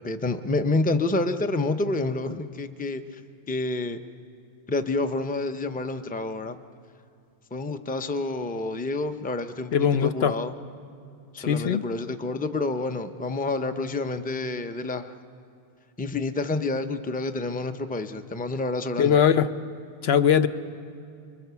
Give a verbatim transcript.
respetan. Me, me encantó saber el terremoto, por ejemplo, que, que, que creativa forma de llamarle a un trago, ¿verdad? Fue un gustazo, Diego. La verdad que estoy un Tipo un poquitito gusto. apurado. Sí, Solamente sí. por eso te corto, pero bueno, vamos a hablar próximamente de, de la infinita cantidad de cultura que tenemos en nuestro país. Te mando un abrazo Sí, grande. pues, obvio. Chao, cuídate.